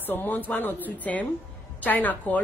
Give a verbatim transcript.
some months, one or two term, China call